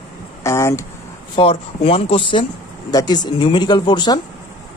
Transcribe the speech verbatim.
And for one question, that is numerical portion,